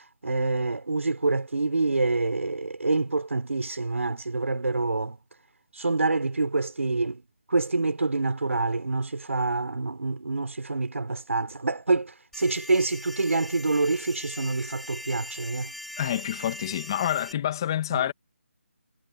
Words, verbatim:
ehm, usi curativi è è importantissimo e anzi dovrebbero sondare di più questi questi metodi naturali. Non si fa no n non si fa mica abbastanza. Beh, poi se ci pensi tutti gli antidolorifici sono di fatto oppiacei, eh. Eh, i più forti sì, ma guarda ti basta pensare